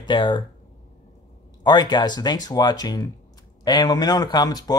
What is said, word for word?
there. Alright guys, so thanks for watching, and let me know in the comments below